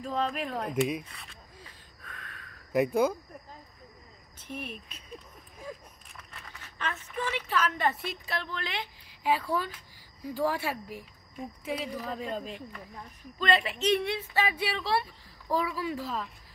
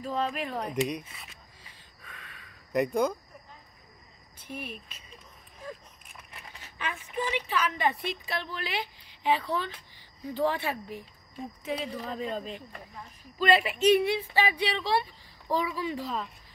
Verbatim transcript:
ধোয়া বের হয় দেখি তাই তো ঠিক আজকে অনেক ঠান্ডা শীতকাল বলে এখন ধোয়া থাকবে মুখ থেকে ধোয়া বের হবে পুরো একটা ইঞ্জিন স্টার্ট যেরকম ওরকম ধোয়া